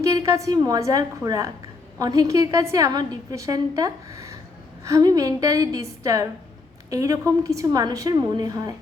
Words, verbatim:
অনেকের কাছে মজার খোরাক, অনেকের কাছে আমার ডিপ্রেশনটা আমি মেন্টালি ডিস্টার্ব এইরকম কিছু মানুষের মনে হয়।